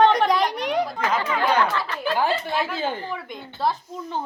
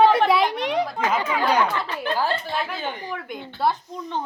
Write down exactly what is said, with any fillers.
দেয়নি দশ পূর্ণ